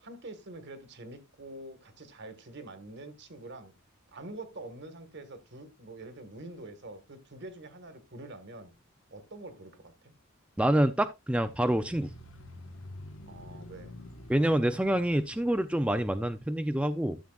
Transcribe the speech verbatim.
함께 있으면 그래도 재밌고 같이 잘 죽이 맞는 친구랑 아무것도 없는 상태에서 두, 뭐 예를 들면 무인도에서 그 두 개 중에 하나를 고르라면 어떤 걸 고를 것 같아? 나는 딱 그냥 바로 친구. 어, 왜? 왜냐면 내 성향이 친구를 좀 많이 만나는 편이기도 하고